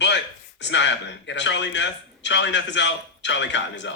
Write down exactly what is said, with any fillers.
But it's not happening. Charlie Neff, Charlie Neff is out. Charlie Cotton is out.